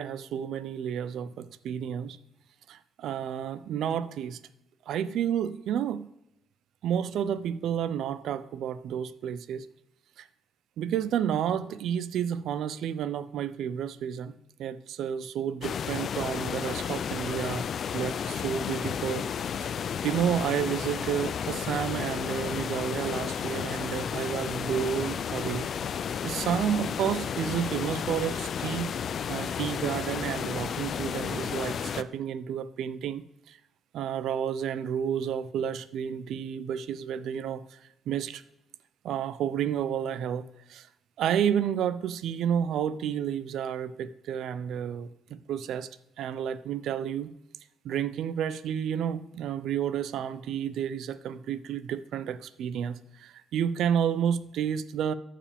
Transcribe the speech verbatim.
has so many layers of experience. Uh, Northeast, I feel, you know, most of the people are not talk about those places because the Northeast is honestly one of my favorite region. It's uh, so different from the rest of India, yet so beautiful. You know, I visited Assam and uh, Meghalaya last year, and uh, I was blown away. Assam, of course, is famous for its tea, uh, tea garden, and walking through them is like stepping into a painting. Uh, rows and rows of lush green tea bushes with you know mist uh, hovering over the hill. I even got to see you know how tea leaves are picked and uh, processed. And let me tell you, drinking freshly you know uh, brewed Assam tea, there is a completely different experience. You can almost taste the